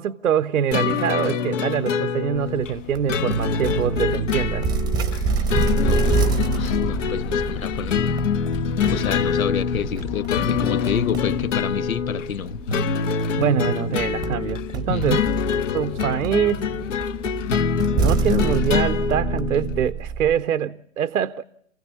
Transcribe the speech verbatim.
concepto generalizado es que vale, a los costeños no se les entiende por más que vos les entiendas. No, pues no sé cómo era por mí. O sea, no sabría qué decirte porque, como te digo, fue que para mí sí y para ti no. Bueno, bueno, te la cambio. Entonces, tu país no tiene un mundial, taca, entonces de, es que debe ser. Esa,